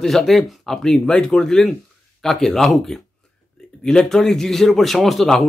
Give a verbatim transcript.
সাথে সাথে আপনি ইনভাইট করে দিলেন কাকে? রাহুকে। ইলেকট্রনিক জিনিসের উপর সমস্ত রাহু